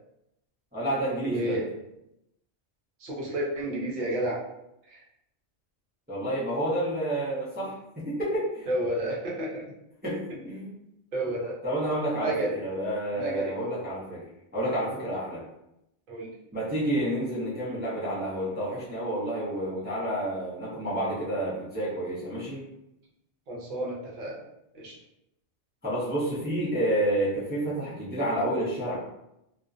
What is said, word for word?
اه لا ده انجليزي ده. ايه؟ سوبر سلايم انجليزي يا جدع. والله يبقى هو ده ال- الصح. هو ده. هو ده. طب انا هقول لك على نجا. فكره آه، نجا. هقول لك على فكره هقول لك على فكره احلى. قول لي. ما تيجي ننزل نكمل اللعبه دي على القهوه؟ انت وحشني قوي والله، و- وتعالى ناكل مع بعض كده بيتزا كويسه، ماشي؟ خلصانه، اتفقنا. قشطه. خلاص، بص في آه، كافيه فتح جديد على اول الشارع،